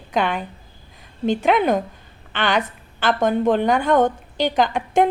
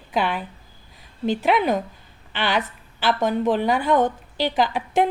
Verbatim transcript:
काय? मित्रांनो, आज आपण बोलणार आहोत एका अत्यंत